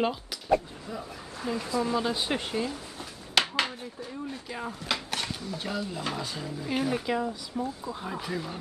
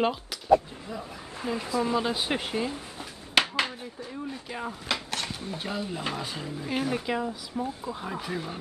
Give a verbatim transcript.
Nu kommer det sushi. Har vi lite olika, olika smaker här.